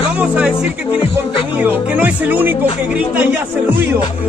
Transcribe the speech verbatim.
Vamos a decir que tiene contenido, que no es el único que grita y hace ruido.